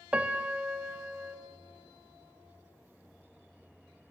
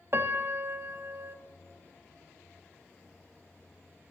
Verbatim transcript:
(no speech)